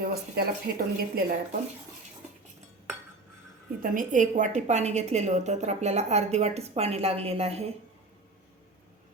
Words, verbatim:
व्यवस्थित त्याला फेटून घेतलेला आहे आपण. इथं मी एक वाटी पाणी घेतलेलं होतं, तर आपल्याला अर्धी वाटीच पाणी लागलेलं आहे.